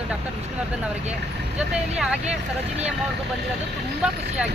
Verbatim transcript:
Doctor Vishnuvardhan ಅವರಿಗೆ, ಜೊತೆಯಲ್ಲಿ ಹಾಗೆ ಸರೋಜಿನಿ ಅಮ್ಮ ಅವ್ರಿಗೂ ಬಂದಿರೋದು ತುಂಬ ಖುಷಿಯಾಗಿದೆ.